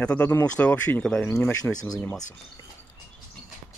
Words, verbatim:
Я тогда думал, что я вообще никогда не начну этим заниматься.